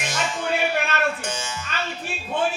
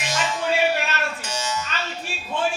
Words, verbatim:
আর কোনে বেনারসি আংটি ঘড়ি